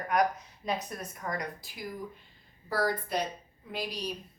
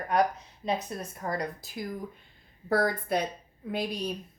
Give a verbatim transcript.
up next to this card of two birds that maybe